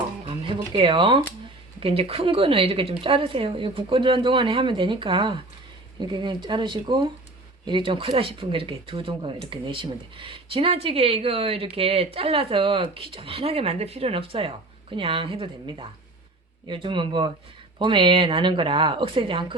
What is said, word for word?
한번 해볼게요. 이렇게 이제 큰 거는 이렇게 좀 자르세요. 이 굽고 있는 동안에 하면 되니까 이렇게 그냥 자르시고, 이렇게 좀 크다 싶은 거 이렇게 두 동강 이렇게 내시면 돼요. 지나치게 이거 이렇게 잘라서 귀조만하게 만들 필요는 없어요. 그냥 해도 됩니다. 요즘은 뭐 봄에 나는 거라 억세지 않고